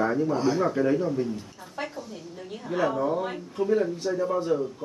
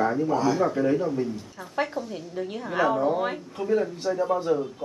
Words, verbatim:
Nhưng mà đúng là cái đấy là mình hàng fake không thể được như hàng ảo. Nghĩa là nó không biết là Ninh Xanh đã bao giờ